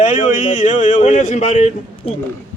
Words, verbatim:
Hiyo hii, hiyo hiyo. One Simba letu.